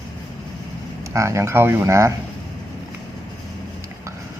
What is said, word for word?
อ่ายังเข้าอยู่นะ